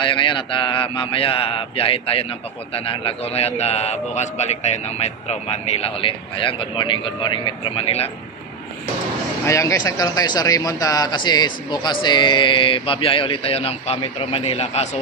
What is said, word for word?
Tayo ngayon at uh, mamaya biyahe tayo ng papunta ng Laguna at uh, bukas balik tayo ng Metro Manila ulit. Ayan, good morning, good morning Metro Manila. Ayan guys, nagkaroon tayo sa Raymond uh, kasi bukas eh babiyahe ulit tayo ng pa Metro Manila. Kaso